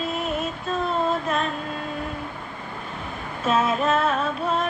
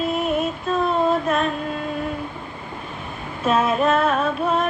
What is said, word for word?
তারা